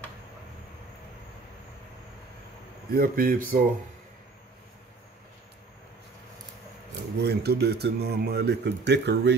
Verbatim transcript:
Yeah, peeps, so I'm going to do it in my little decoration.